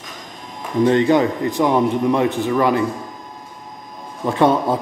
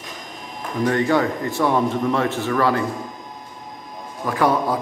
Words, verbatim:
And there you go, it's armed and the motors are running. I can't, I